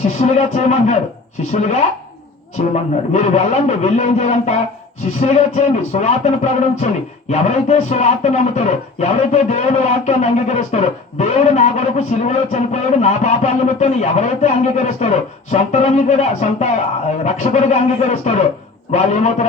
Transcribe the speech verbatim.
శిష్యులుగా చేయమంటున్నాడు శిష్యులుగా చేయమంటున్నాడు మీరు వెళ్ళండి, వెళ్ళి ఏం చేయాలంట? శిష్యులుగా చేయండి, సువార్తను ప్రకటించండి. ఎవరైతే సువార్తను నమ్ముతారో, ఎవరైతే దేవుడి వాక్యాన్ని అంగీకరిస్తారో, దేవుడు నా కొరకు సిలువలో చనిపోయాడు నా పాపాల నిమిత్తం ఎవరైతే అంగీకరిస్తారో, సొంత సొంత రక్షకుడిగా అంగీకరిస్తారో వాళ్ళు ఏమవుతారు?